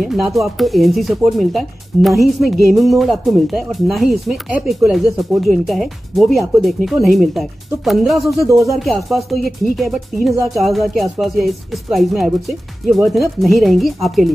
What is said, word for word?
ना तो आपको ए एन सी सपोर्ट मिलता है, ना ही इसमें गेमिंग मोड आपको मिलता है और ना ही इसमें ऐप इक्वलाइजर सपोर्ट जो इनका है वो भी आपको देखने को नहीं मिलता है। तो पंद्रह सौ से दो हज़ार के आसपास तो ये ठीक है, बट तीन हज़ार चार हज़ार के आसपास या इस, इस प्राइस में आई वुड से ये वर्थ इनफ नहीं रहेंगी आपके लिए।